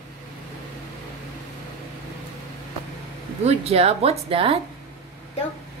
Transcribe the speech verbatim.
Good job. What's that? Dog.